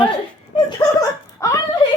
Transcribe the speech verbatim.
Honestly,